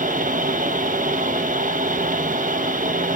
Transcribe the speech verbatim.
(no speech)